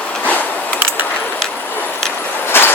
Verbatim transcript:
(no speech)